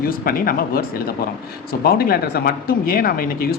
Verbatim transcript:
Use பண்ணி நம்ம words எழுத போகிறோம். ஸோ பவுண்டிங் லெட்டர்ஸை மட்டும் ஏன் நம்ம இன்றைக்கி யூஸ்